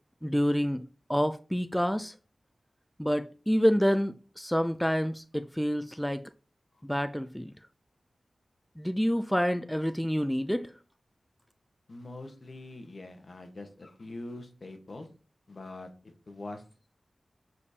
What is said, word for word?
during off peak hours, but even then, sometimes it feels like battlefield. Did you find everything you needed? Mostly, yeah, uh, just a few staples, but it was